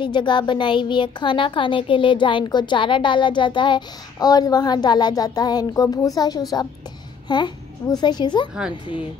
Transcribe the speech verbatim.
जगह बनाई हुई है। खाना खाने के लिए जहाँ इनको चारा डाला जाता है और वहाँ डाला जाता है इनको भूसा शूसा है, भूसा शूसा हाँ जी।